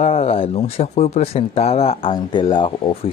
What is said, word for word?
La denuncia fue presentada ante la oficina